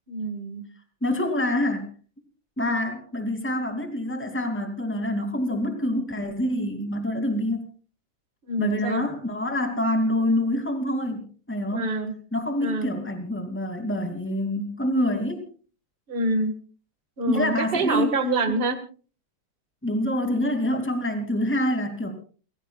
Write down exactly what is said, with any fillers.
Ừm, nói chung là hả, bà bởi vì sao bà biết lý do tại sao mà tôi nói là nó không giống bất cứ một cái gì mà tôi đã từng đi không? Bởi Ừ, vì sao? nó nó là toàn đồi núi không thôi, phải Ừ. không? Nó không bị Ừ. kiểu ảnh hưởng bởi bởi con người ấy. Ừ. Ừ. Nghĩa là Cái bà khí sẽ hậu đi, trong lành ha. đúng rồi, thứ nhất là khí hậu trong lành, thứ hai là kiểu